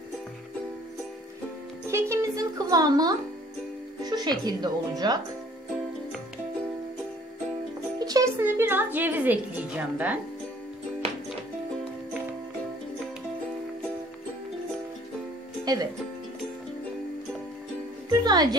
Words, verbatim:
Kekimizin kıvamı şu şekilde olacak. İçerisine biraz ceviz ekleyeceğim ben. Evet. Güzelce